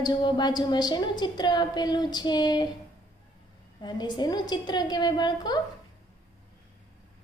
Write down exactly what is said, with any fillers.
जुओ बाजुमां शेनुं चित्र आपेलुं छे आने शेनुं चित्र कहेवाय बाळको?